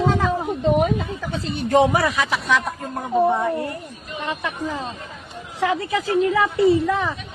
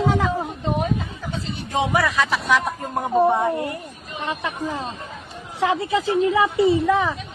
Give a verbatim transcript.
Anak ko doon, nakita ko si Jomar, hatak-hatak yung mga babae. Oo, hatak na. Sabi kasi nila pila.